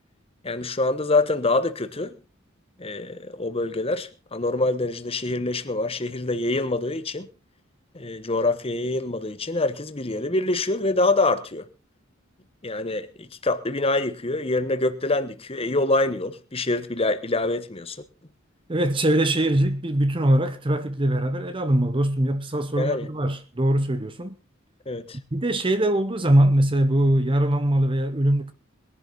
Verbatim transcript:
Yani şu anda zaten daha da kötü e, o bölgeler. Anormal derecede şehirleşme var. Şehirde yayılmadığı için, e, coğrafyaya yayılmadığı için herkes bir yere birleşiyor ve daha da artıyor. Yani iki katlı bina yıkıyor, yerine gökdelen dikiyor. E yol aynı yol. Bir şerit bile ilave etmiyorsun. Evet, çevre şehircilik bir bütün olarak trafikle beraber ele alınmalı dostum. Yapısal sorunlar da Yani var. Doğru söylüyorsun. evet. Bir de şeyler olduğu zaman mesela bu yaralanmalı veya ölümlü